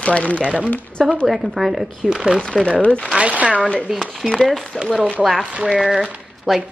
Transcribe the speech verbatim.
so I didn't get them. So hopefully I can find a cute place for those. I found the cutest little glassware like